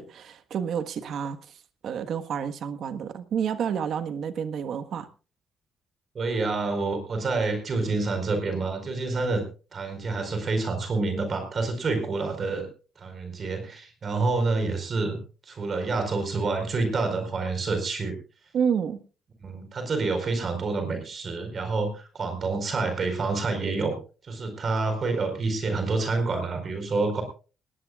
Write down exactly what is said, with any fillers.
就没有其他呃跟华人相关的了。你要不要聊聊你们那边的文化？可以啊，我我在旧金山这边嘛，旧金山的唐人街还是非常出名的吧，它是最古老的唐人街，然后呢，也是除了亚洲之外最大的华人社区。嗯嗯，它这里有非常多的美食，然后广东菜、北方菜也有，就是它会有一些很多餐馆啊，比如说广